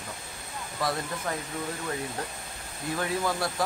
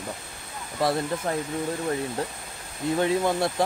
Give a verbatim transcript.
അപ്പോൾ അതിൻ്റെ സൈഡിലൂടെ ഒരു വഴിയുണ്ട്. ഈ വഴി വന്നെത്താം.